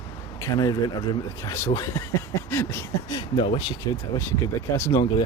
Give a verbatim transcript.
Can I rent a room at the castle? No, I wish you could. I wish you could. The castle's no longer there.